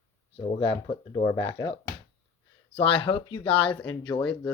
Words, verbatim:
So we'll go ahead and put the door back up. So I hope you guys enjoyed this